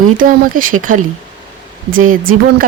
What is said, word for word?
তুই তো আমাকে শেখালি যে জীবন